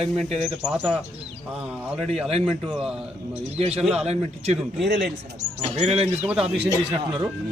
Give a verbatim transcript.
Alignment ఏదైతే పాత already alignment ఇరిగేషన్లో alignment ఇచ్చేది ఉంటుంది వేరే లైన్ వేరే లైన్ తీసుకపోతే ఆబ్జెక్షన్ చేసినట్టున్నారు.